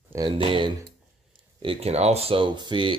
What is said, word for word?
And then it can also fit